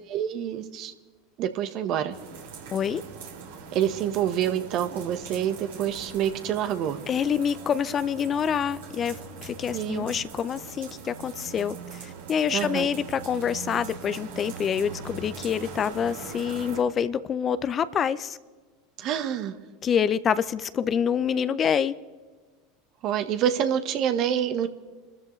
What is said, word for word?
Depois foi embora. Oi? Ele se envolveu então com você e depois meio que te largou. Ele me começou a me ignorar. E aí eu fiquei assim, oxe, como assim? O que, que aconteceu? E aí eu chamei Aham. ele pra conversar depois de um tempo. E aí eu descobri que ele estava se envolvendo com outro rapaz. Que ele estava se descobrindo um menino gay. Olha, e você não tinha nem não